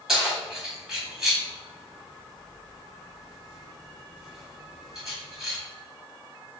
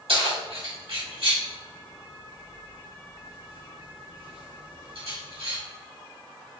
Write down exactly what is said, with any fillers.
(no speech)